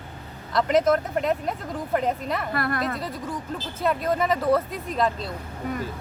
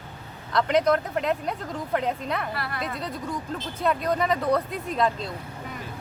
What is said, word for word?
ਆਪਣੇ ਤੌਰ ਤੇ ਫੜਿਆ ਸੀ ਨਾ, ਜਗਰੂਪ ਫੜਿਆ ਸੀ ਨਾ, ਤੇ ਜਦੋਂ ਜਗਰੂਪ ਨੂੰ ਪੁੱਛਿਆ ਅੱਗੇ ਉਹਨਾਂ ਦਾ ਦੋਸਤ ਹੀ ਸੀਗਾ ਅੱਗੇ ਉਹ।